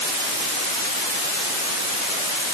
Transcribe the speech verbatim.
(no speech)